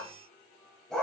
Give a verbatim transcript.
(no speech)